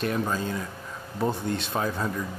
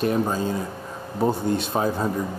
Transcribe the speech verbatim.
standby unit. Both of these five hundred